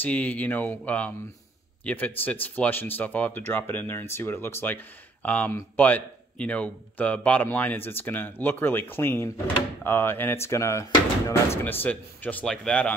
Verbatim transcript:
see, you know, um, if it sits flush and stuff. I'll have to drop it in there and see what it looks like. Um, but, you know, the bottom line is it's going to look really clean, uh, and it's going to, you know, that's going to sit just like that on